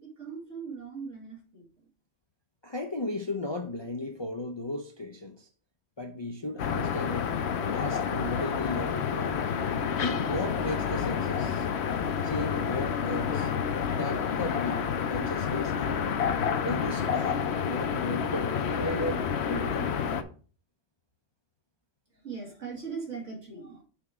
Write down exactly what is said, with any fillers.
We come from long line of people. I think we should not blindly follow those stations, but we should understand ask why we learn what makes the success, see what works, practically consistently, then start what worked later improve. Yes, culture is like a tree.